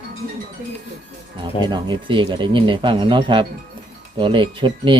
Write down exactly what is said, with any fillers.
พี่น้องเอฟซีก็ได้ยินได้ฟังกันเนาะครับตัวเลขชุดนี้